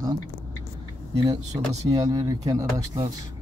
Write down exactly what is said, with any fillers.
Yine sola sinyal verirken araçlar